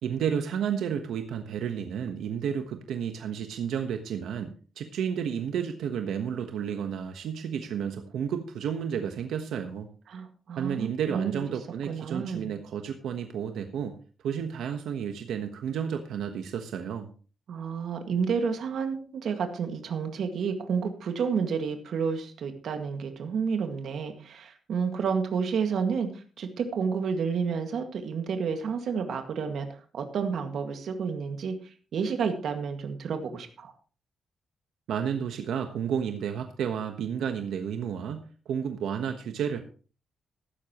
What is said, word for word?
임대료 상한제를 도입한 베를린은 임대료 급등이 잠시 진정됐지만 집주인들이 임대주택을 매물로 돌리거나 신축이 줄면서 공급 부족 문제가 생겼어요. 반면 아, 임대료 그런 일도 안정 덕분에 기존 있었구나. 주민의 거주권이 보호되고 도심 다양성이 유지되는 긍정적 변화도 있었어요. 아, 임대료 상한제 같은 이 정책이 공급 부족 문제를 불러올 수도 있다는 게 좀 흥미롭네. 음, 그럼 도시에서는 주택 공급을 늘리면서 또 임대료의 상승을 막으려면 어떤 방법을 쓰고 있는지 예시가 있다면 좀 들어보고 싶어. 많은 도시가 공공임대 확대와 민간임대 의무화, 공급 완화 규제를